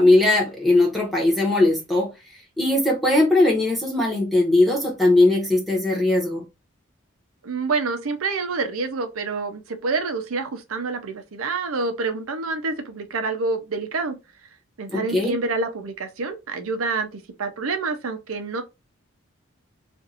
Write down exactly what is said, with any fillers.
familia en otro país se molestó. ¿Y se pueden prevenir esos malentendidos o también existe ese riesgo? Mm, Bueno, siempre hay algo de riesgo, pero se puede reducir ajustando la privacidad o preguntando antes de publicar algo delicado. Pensar Ok. en quién verá la publicación ayuda a anticipar problemas, aunque no